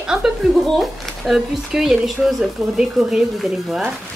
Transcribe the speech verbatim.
Un peu plus gros, euh, puisqu'il y a des choses pour décorer, vous allez voir.